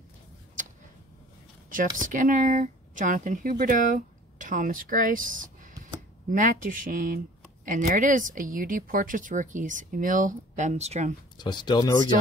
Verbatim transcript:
Jeff Skinner, Jonathan Huberdeau, Thomas Greiss, Matt Duchene, and there it is, a U D Portraits Rookies, Emil Bemstrom. So still no still